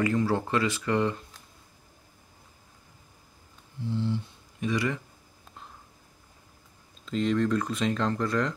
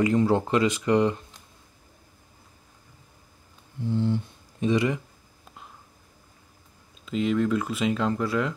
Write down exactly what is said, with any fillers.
Volume rocker इसका इधर है, तो ये भी बिल्कुल सही काम कर रहा है।